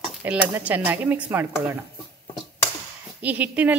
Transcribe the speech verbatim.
ಎಲ್ಲದನ್ನ ಚೆನ್ನಾಗಿ ಮಿಕ್ಸ್ ಮಾಡ್ಕೊಳ್ಳೋಣ. ಈ ಹಿಟ್ಟಿನಲ್ಲಿ